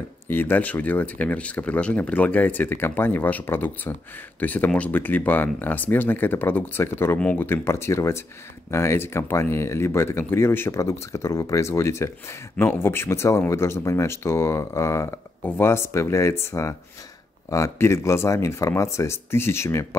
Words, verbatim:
И дальше вы делаете коммерческое предложение, предлагаете этой компании вашу продукцию. То есть это может быть либо смежная какая-то продукция, которую могут импортировать эти компании, либо это конкурирующая продукция, которую вы производите. Но в общем и целом вы должны понимать, что у вас появляется перед глазами информация с тысячами